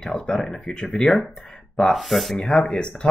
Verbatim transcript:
details about it in a future video. But first thing you have is a title.